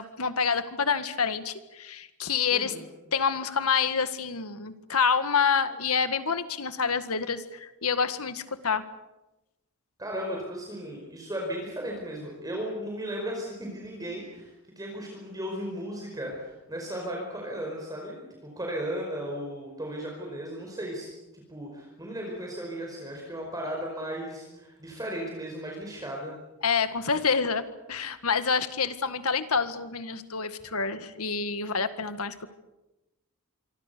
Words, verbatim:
com uma pegada completamente diferente. Que eles têm uma música mais, assim, calma e é bem bonitinho, sabe, as letras. E eu gosto muito de escutar. Caramba, tipo assim, isso é bem diferente mesmo. Eu não me lembro assim de ninguém que tinha costume de ouvir música nessa vibe coreana, sabe? Tipo, coreana ou talvez japonesa, não sei se, tipo, não me lembro de conhecer alguém assim. Acho que é uma parada mais diferente mesmo, mais nichada. É, com certeza. Mas eu acho que eles são bem talentosos, os meninos do If Tour, e vale a pena dar uma escuta.